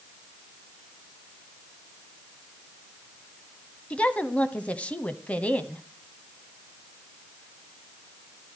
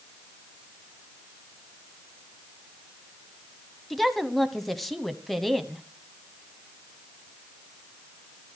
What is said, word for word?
She doesn't look as if she would fit in.